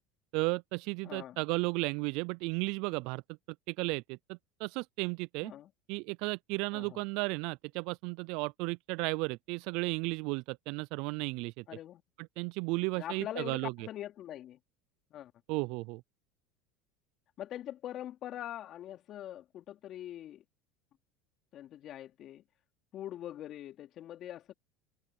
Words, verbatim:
तर तशी तिथं हां. तागालोग लँग्वेज आहे. बट इंग्लिश बघा भारतात प्रत्येकाला येते. तर तसंच सेम तिथे आहे, हां. की एखादा किराणा हां, हां. दुकानदार आहे ना, त्याच्यापासून तर ते ऑटो रिक्षा ड्रायव्हर आहेत, ते सगळे इंग्लिश बोलतात. त्यांना सर्वांना इंग्लिश येते. अरे वाह! बट त्यांची म्हणजे बोलीभाषा ही आपल्याला एवढी तागालोग आहे. अडचण येत नाहीये. हां, हां. हो, हो, हो. मग त्यांच्या परंपरा आणि असं कुठेतरी त्यांचं जे आहे ते फूड वगैरे त्याच्यामध्ये असं